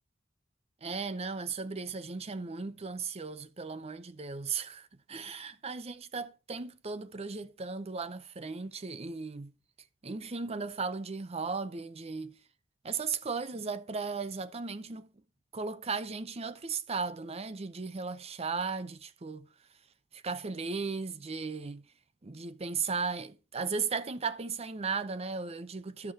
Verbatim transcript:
É, não, é sobre isso. A gente é muito ansioso, pelo amor de Deus. A gente tá o tempo todo projetando lá na frente e, enfim, quando eu falo de hobby, de essas coisas, é para exatamente no- colocar a gente em outro estado, né? De, de relaxar, de tipo ficar feliz, de, de pensar, às vezes até tentar pensar em nada, né? Eu, eu digo que